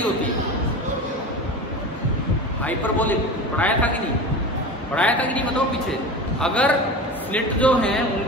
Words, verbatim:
होती है हाइपरबोलिक, पढ़ाया था कि नहीं, पढ़ाया था कि नहीं बताओ पीछे। अगर स्लिट जो है